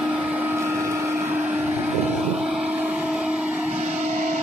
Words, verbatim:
(no speech)